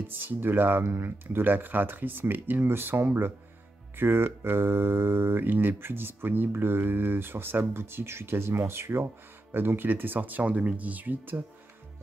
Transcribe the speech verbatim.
ici de la, de la créatrice, mais il me semble que euh, il n'est plus disponible sur sa boutique, je suis quasiment sûr. Euh, donc il était sorti en deux mille dix-huit.